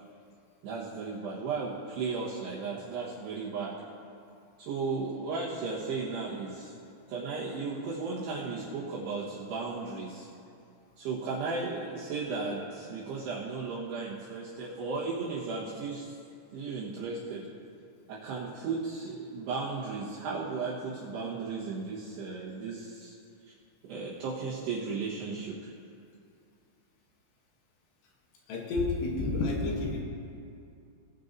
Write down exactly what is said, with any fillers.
That's very bad. Why would play us like that? That's very bad. So what you are saying now is, can I, you, because one time you spoke about boundaries. So can I say that because I'm no longer interested, or even if I'm still, still interested, I can put boundaries? How do I put boundaries in this uh, this uh, talking stage relationship? I think it. I think it.